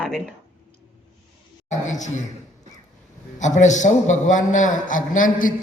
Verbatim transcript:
આવેલ. આપણે સૌ ભગવાનના આજ્ઞાંકિત